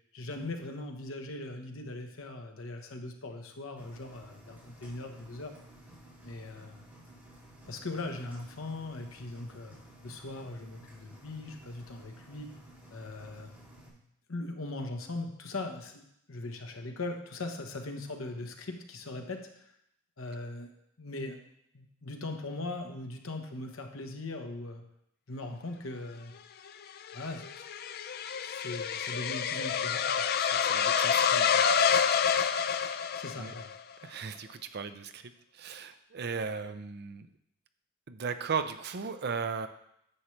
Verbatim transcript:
J'ai jamais vraiment envisagé le l'idée d'aller faire, heu, d'aller à la salle de sport le soir, heu, genre, heu, vers vingt et une heures-vingt-deux heures. Mais, heu, parce que voilà, j'ai un enfant et puis donc, heu, le soir, je m'occupe de lui, je passe du temps avec lui, heu, le on mange ensemble, tout ça, c je vais le chercher à l'école, tout ça, ça ça fait une sorte de de script qui se répète, heu, mais du temps pour moi ou du temps pour me faire plaisir ou, heu, je me rends compte que, voilà, c'est ça devient de plus en plus rare, quoi. Ça ça devient constant, quoi. C'est ça, ouais. Du coup, tu parlais de script et hem, d'accord, du coup, heu